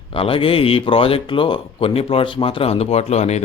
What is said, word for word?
అలాగే ఈ ప్రాజెక్ట్‌లో కొన్ని ప్లాట్స్ మాత్రం అందుబాటులో అనేది